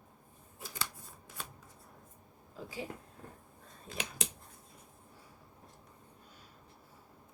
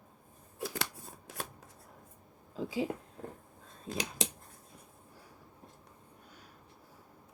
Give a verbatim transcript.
Okay. Yeah.